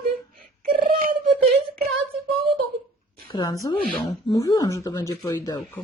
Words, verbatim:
Kran, bo to jest kran z wodą. Kran z wodą. Mówiłam, że to będzie poidełko.